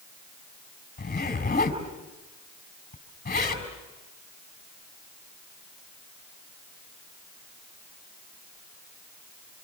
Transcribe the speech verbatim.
(no speech)